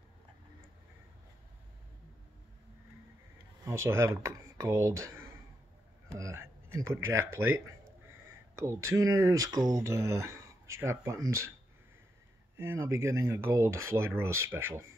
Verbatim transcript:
Also have a gold uh, input jack plate, gold tuners, gold uh, strap buttons, and I'll be getting a gold Floyd Rose special.